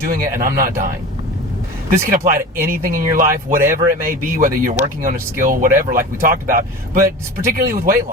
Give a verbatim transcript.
doing it and I'm not dying. This can apply to anything in your life, whatever it may be, whether you're working on a skill, whatever, like we talked about, but particularly with weight loss.